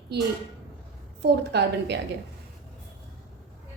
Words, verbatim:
ये fourth carbon पे आ गया।